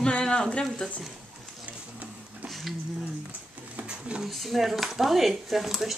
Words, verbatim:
Na gravitaci. Musíme rozbalit, já to ještě